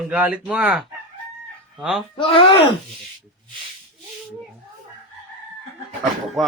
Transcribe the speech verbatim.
Ang galit mo ah. Ha? Ako pa.